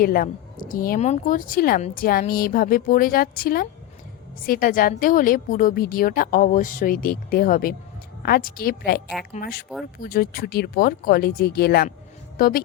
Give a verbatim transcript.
এলাম, কি এমন করছিলাম যে আমি এইভাবে পড়ে যাচ্ছিলাম? সেটা জানতে হলে পুরো ভিডিওটা অবশ্যই দেখতে হবে। আজকে প্রায় এক মাস পর পুজোর ছুটির পর কলেজে গেলাম, তবে